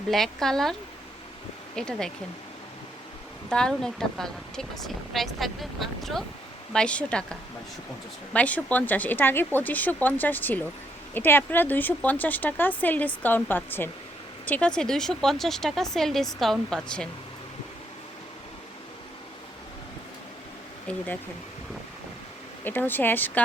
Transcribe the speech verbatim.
Black colour, এটা দেখেন দারুণ একটা কালার, ঠিক আছে। প্রাইস থাকবে মাত্র বাইশশো টাকা, বাইশশো পঞ্চাশ। এটা আগে পঁচিশশো পঞ্চাশ ছিল, এটা আপনারা দুইশো পঞ্চাশ টাকা সেল ডিসকাউন্ট পাচ্ছেন, ঠিক আছে। দুইশো পঞ্চাশ টাকা সেল ডিসকাউন্ট পাচ্ছেন। এই যে দেখেন, এটা হচ্ছে অ্যাশ